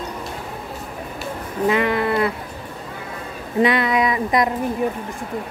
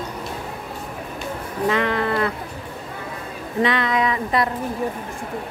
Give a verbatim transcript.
Nah, nah ntar minggir di situ.